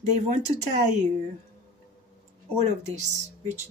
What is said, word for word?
they want to tell you all of this, which